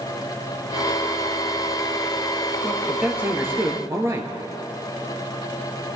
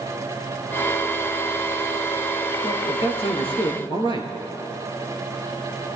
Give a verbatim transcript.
Well, if that's understood, all right.